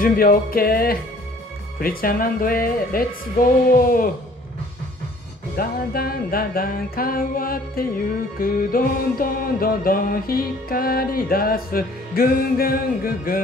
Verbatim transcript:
準備は OK。 プリチャーランドへレッツゴー。だんだんだんだん変わってゆく、どんどんどんどん光り出す、ぐんぐんぐんぐん